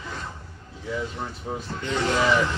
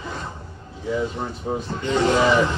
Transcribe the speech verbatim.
You guys weren't supposed to do that.